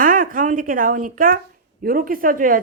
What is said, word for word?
아 가운데 게 나오니까 요렇게 써줘야죠.